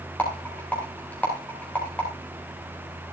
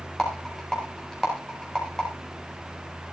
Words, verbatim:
(no speech)